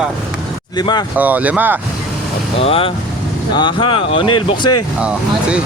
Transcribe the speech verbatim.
Lima. Oh, lima. Oh, aha, oh, Neil, bukse. Oh, see.